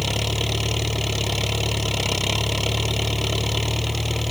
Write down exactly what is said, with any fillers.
(no speech)